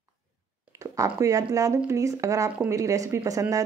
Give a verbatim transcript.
तो आपको याद दिला दूँ प्लीज़, अगर आपको मेरी रेसिपी पसंद आए